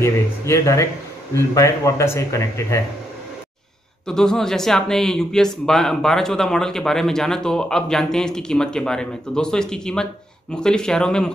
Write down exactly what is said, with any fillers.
ये direct buyer वापडा से connected है। तो दोस्तों जैसे आपने यूपीएस बारह चौदह मॉडल के बारे में जाना, तो अब जानते हैं इसकी कीमत के बारे में। तो दोस्तों इसकी कीमत मुख्तलिफ शहरों में